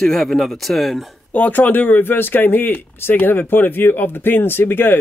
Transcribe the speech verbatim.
do have another turn. Well, I'll try and do a reverse game here so you can have a point of view of the pins. Here we go.